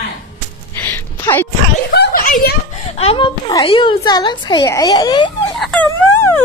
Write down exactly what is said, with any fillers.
排排空，哎呀，阿嬷排又咋了？踩，哎呀哎呀，阿嬷。